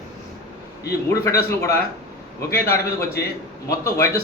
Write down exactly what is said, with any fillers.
ఈ మూడు ఫెడరేషన్లు కూడా ఒకే తాటి మీదకి వచ్చి మొత్తం వైద్య